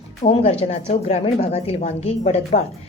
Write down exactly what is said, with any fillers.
ओम गर्जनाचं ग्रामीण भागातील वांगी, वडकबाळ